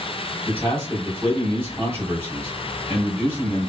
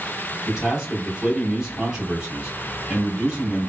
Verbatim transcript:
The task of deflating these controversies and reducing them